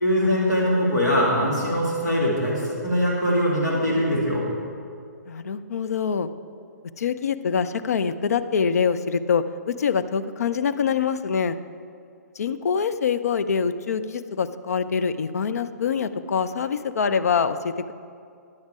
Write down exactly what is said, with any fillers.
救全体の保護や安心を支える大切な役割を担っているんですよ。なるほど。宇宙技術が社会に役立っている例を知ると、宇宙が遠く感じなくなりますね。人工衛星以外で宇宙技術が使われている意外な分野とかサービスがあれば教えてください。